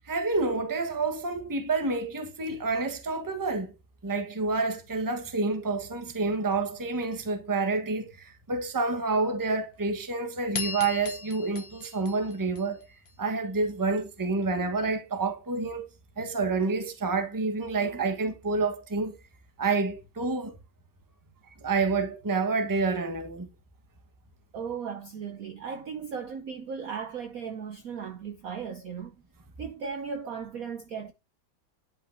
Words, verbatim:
Have you noticed how some people make you feel unstoppable? Like you are still the same person, same doubts, same insecurities, but somehow their patience rewires you into someone braver. I have this one friend, whenever I talk to him, I suddenly start behaving like I can pull off things I do I would never dare alone. Oh, absolutely. I think certain people act like a emotional amplifiers, you know. With them, your confidence gets